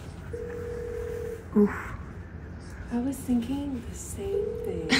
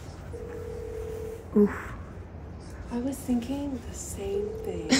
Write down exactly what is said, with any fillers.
Oof. I was thinking the same thing.